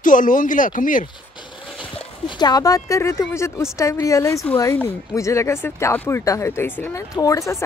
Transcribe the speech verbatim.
तू अलोन गिला, come here. क्या बात कर रहे थे, मुझे उस टाइम रियलाइज हुआ ही नहीं, मुझे लगा सिर्फ टैप उल्टा है, तो इसलिए मैं थोड़ा सा